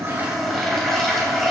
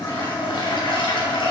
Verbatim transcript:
(no speech)